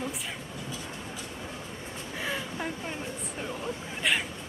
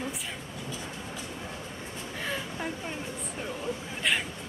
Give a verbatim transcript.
I find it so awkward.